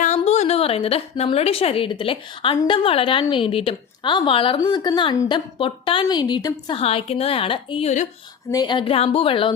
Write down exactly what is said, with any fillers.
ഗ്രാമ്പു എന്ന് പറയുന്നത് നമ്മളുടെ ശരീരത്തിലെ അണ്ഡം വളരാൻ വേണ്ടിയിട്ടും ആ വളർന്നു നിൽക്കുന്ന അണ്ഡം പൊട്ടാൻ വേണ്ടിയിട്ടും സഹായിക്കുന്നതാണ് ഈ ഒരു ഗ്രാമ്പു വെള്ളം